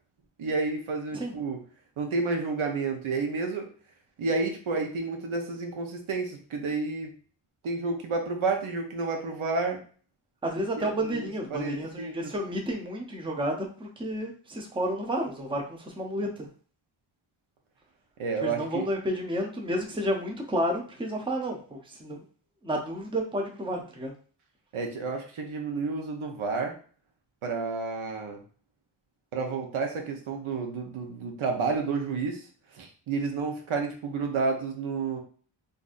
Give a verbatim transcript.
E aí fazer, tipo, não tem mais julgamento. E aí mesmo. E aí, tipo, aí tem muitas dessas inconsistências, porque daí tem jogo que vai pro V A R, tem jogo que não vai pro V A R. Às vezes até o bandeirinha. Os bandeirinhas hoje em dia se omitem muito em jogada porque se escoram no V A R, usam o V A R como se fosse uma muleta. É, eles não vão que... dar impedimento, mesmo que seja muito claro, porque eles vão falar, não, ou se não, na dúvida pode ir pro V A R, tá ligado? É, eu acho que tinha que diminuir o uso do V A R pra, pra voltar essa questão do, do, do, do trabalho do juiz e eles não ficarem, tipo, grudados no,